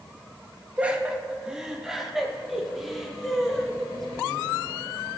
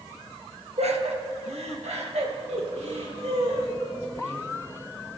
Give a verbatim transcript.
(no speech)